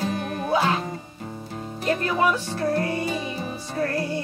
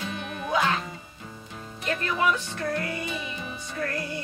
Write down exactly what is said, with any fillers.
If you want to scream, scream.